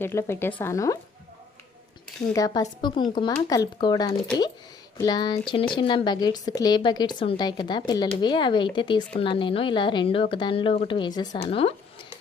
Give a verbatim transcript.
ప్లేట్లో పెట్టేశాను. ఇంకా పసుపు కుంకుమ కలుపుకోవడానికి ఇలా చిన్న చిన్న బకెట్స్, క్లే బకెట్స్ ఉంటాయి కదా పిల్లలవి, అవి అయితే తీసుకున్నాను నేను. ఇలా రెండు ఒకదానిలో ఒకటి వేసేసాను.